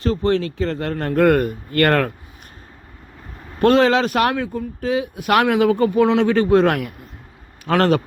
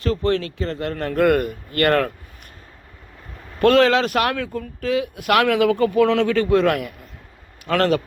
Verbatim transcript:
போய் நிற்கிற தருணங்கள் ஏராளம். பொதுவாக எல்லோரும் சாமி கும்பிட்டு சாமி அந்த பக்கம் போகணுன்னு வீட்டுக்கு போயிடுவாங்க. ஆனால் அந்த